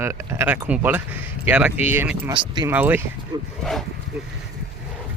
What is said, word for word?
રાખવું પડે ક્યારેક એની મસ્તીમાં હોય